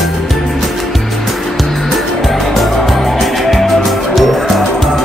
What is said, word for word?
(no speech)